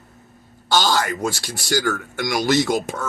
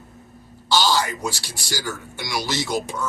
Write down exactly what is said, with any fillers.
I was considered an illegal person.